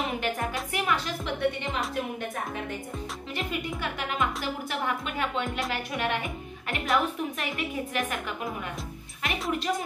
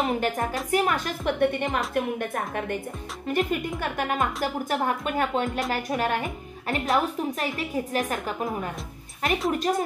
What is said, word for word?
मुंड्याचा आकार सेम अशाच पद्धतीने मागच्या मुंड्याचा आकार द्यायचा, म्हणजे फिटिंग करताना मागचा पुढचा भाग पण ह्या पॉइंटला मॅच होणार आहे आणि ब्लाऊज तुमचा इथे खेचल्यासारखा पण होणार आहे. आणि पुढच्या